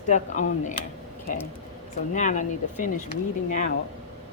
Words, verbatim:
stuck on there. Okay, so now I need to finish weeding out